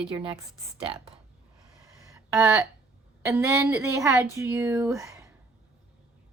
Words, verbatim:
your next step. Uh, and then they had you